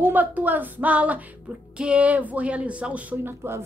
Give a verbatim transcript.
Arruma tuas malas, porque eu vou realizar o sonho na tua